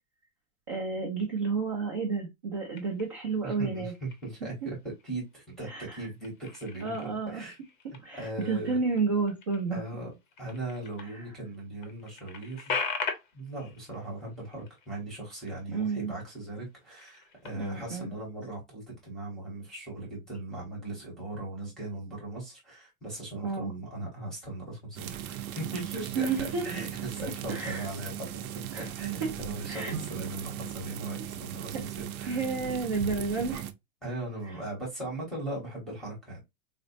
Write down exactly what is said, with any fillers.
آه جيت اللي هو ايه ده ده ده البيت حلو قوي يا ناس. ايوه دي بتاع التكييف دي بتغسل اه رجلي كده. اه آه. بتغسلني من جوه السور آه انا لو يومي كان مليان مشاوير، لا بصراحة بحب الحركة مع إني شخص يعني وحيد ده. عكس ذلك. آه، حاسس إن أنا مرة عطلت اجتماع مهم في الشغل جدا مع مجلس إدارة وناس جاية من بره مصر، بس عشان قلت اه. لهم أنا هستنى رسم سنين. ساعتها طلع عليا فرق. كانوا بيشرحوا السلام اللي حصل هنا ويستنى رسم سنين. ياه للدرجة دي. أيوة أنا ببقى- بس عامة لا بحب الحركة يعني.